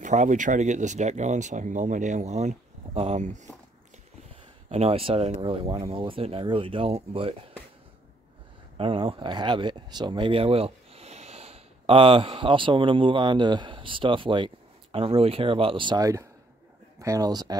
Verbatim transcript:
probably try to get this deck going so I can mow my damn lawn. Um, I know I said I didn't really want to mow with it, and I really don't, but I don't know. I have it, so maybe I will. Uh, also, I'm going to move on to stuff like, I don't really care about the side panels at